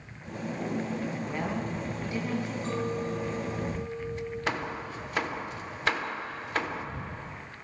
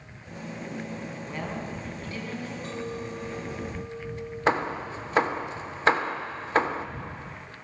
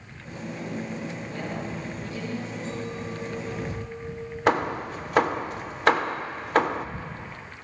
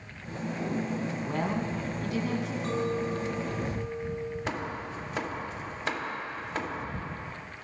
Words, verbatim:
Well, he did have to.